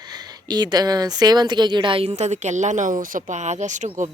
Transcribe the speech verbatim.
ಈ ದ ಸೇವಂತಿಗೆ ಗಿಡ ಇಂಥದಕ್ಕೆಲ್ಲ ನಾವು ಸ್ವಲ್ಪ ಆದಷ್ಟು ಗೊಬ್ಬರ